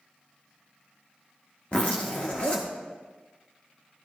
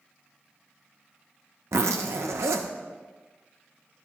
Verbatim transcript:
(no speech)